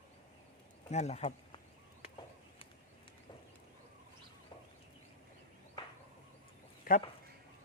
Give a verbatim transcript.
นั่นแหละครับครับ